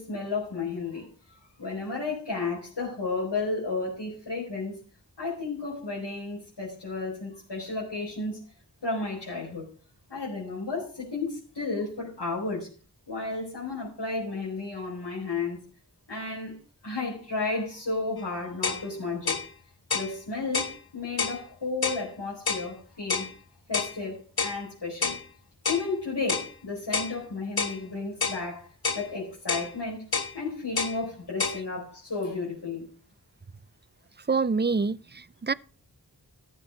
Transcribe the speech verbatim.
smell of mehendi. Whenever I catch the herbal, earthy fragrance, I think of weddings, festivals, and special occasions from my childhood. I remember sitting still for hours while someone applied mehendi on my hands, and I tried so hard not to smudge it. The smell made the whole atmosphere feel festive and special. Even today, the scent of mehendi brings back that excitement and feeling of dressing up so beautifully. For me, the